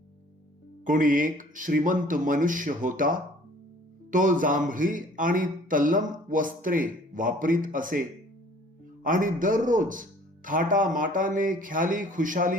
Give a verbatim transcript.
कोणी एक श्रीमंत मनुष्य होता. तो जांभळी आणि तल्लम वस्त्रे वापरीत असे आणि दररोज थाटामाटाने ख्याली खुशाली